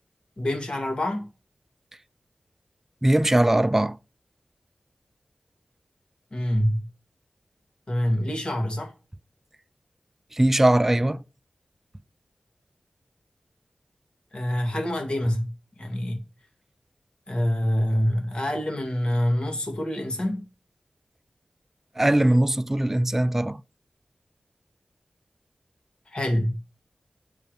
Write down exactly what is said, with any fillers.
بيمشي على أربعة. بيمشي على أربعة. امم تمام، ليه شعر صح؟ ليه شعر، أيوة. آه حجمه قد إيه مثلا؟ يعني آه أقل من آه، نص طول الإنسان؟ أقل من نص طول الإنسان طبعا. حلو.